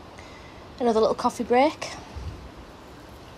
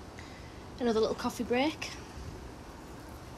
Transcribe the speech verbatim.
Another little coffee break.